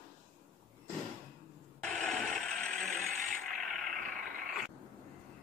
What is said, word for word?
(no speech)